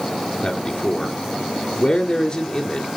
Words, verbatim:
seventy-four. Where there is an image